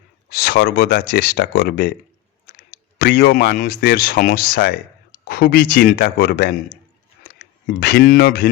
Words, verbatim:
সর্বদা চেষ্টা করবে। প্রিয় মানুষদের সমস্যায় খুবই চিন্তা করবেন। ভিন্ন ভিন্ন